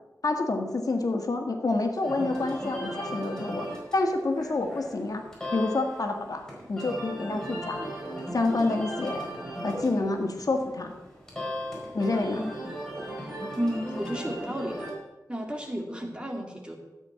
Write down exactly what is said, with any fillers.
他这种自信就是说，你我没做过那个关系啊，我确实没有做过，但是不是说我不行呀？比如说巴拉巴拉，你就可以跟他去讲相关的一些呃技能啊，你去说服他，你认为呢？嗯，我觉得是有道理的。那但是有个很大的问题就